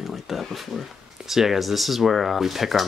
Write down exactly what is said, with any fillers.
like that before. So yeah guys, this is where uh, we pick our